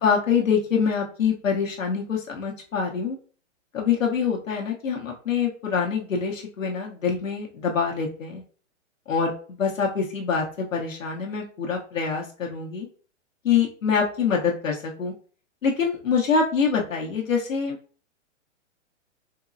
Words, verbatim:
वाक़ई देखिए, मैं आपकी परेशानी को समझ पा रही हूँ। कभी-कभी होता है ना कि हम अपने पुराने गिले-शिकवे ना दिल में दबा लेते हैं और बस आप इसी बात से परेशान हैं। मैं पूरा प्रयास करूँगी कि मैं आपकी मदद कर सकूँ। लेकिन मुझे आप ये बताइए, जैसे